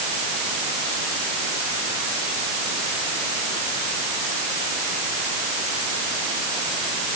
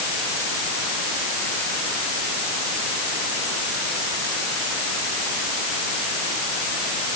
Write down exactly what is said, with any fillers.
(no speech)